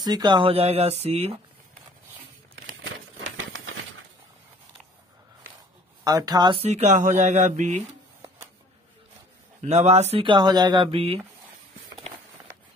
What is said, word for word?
सी का हो जाएगा सी, अठासी का हो जाएगा बी, नवासी का हो जाएगा बी,